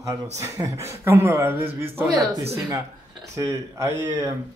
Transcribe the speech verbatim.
Como habéis visto en la piscina. Sí, hay... Eh,